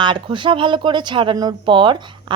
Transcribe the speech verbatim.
আর খোসা ভালো করে ছাড়ানোর পর